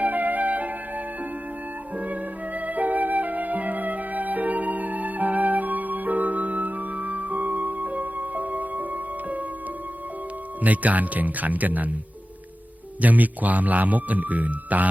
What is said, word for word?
ในการแข่งขันกันนั้นยังมีความลามกอื่นๆตาม